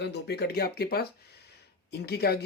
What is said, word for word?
दो पे कट गया आपके पास, इनकी क्या